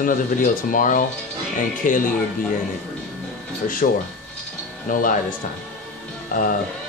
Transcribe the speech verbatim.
Another video tomorrow, and Kaylee would be in it for sure. No lie this time. Uh,